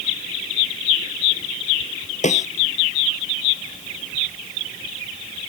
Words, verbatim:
(no speech)